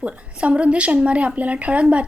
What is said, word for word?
पुन्हा समृद्धी शनिवारी आपल्याला ठळक बातमी